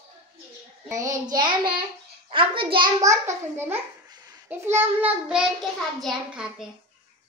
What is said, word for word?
ये जैम है, आपको जैम बहुत पसंद है ना, इसलिए हम लोग ब्रेड के साथ जैम खाते हैं।